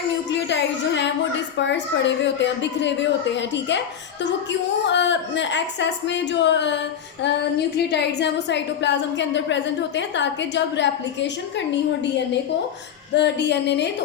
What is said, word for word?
Nucleotide जो हैं वो डिस्पर्स पड़े हुए होते हैं, बिखरे हुए होते हैं, ठीक है। तो वो क्यों एक्सेस में जो न्यूक्लियोटाइड्स हैं वो साइटोप्लाज्म के अंदर प्रेजेंट होते हैं, ताकि जब रेप्लिकेशन करनी हो डीएनए को डीएनए ने तो